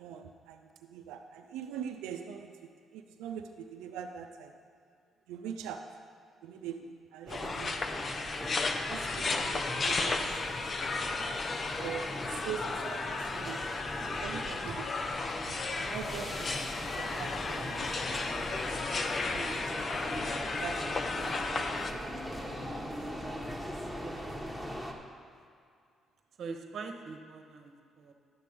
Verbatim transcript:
on and you deliver. And even if there's not going to, if it's not going to be delivered that time, you reach out immediately and let so it's quite important for